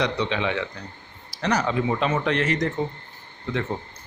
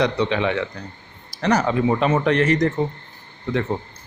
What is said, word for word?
तत्व कहलाए जाते हैं, है ना। अभी मोटा मोटा यही देखो, तो देखो